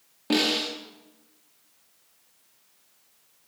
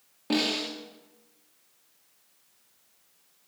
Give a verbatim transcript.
(no speech)